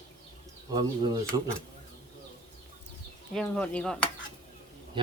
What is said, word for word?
ว่ามือซุปนะยังหดอีกก่อน